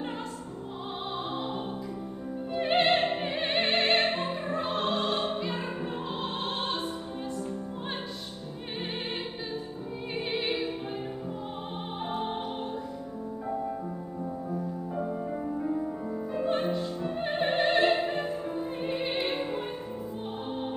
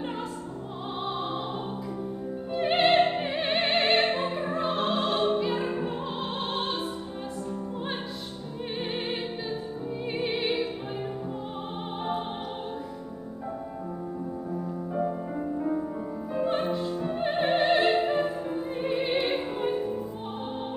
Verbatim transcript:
(no speech)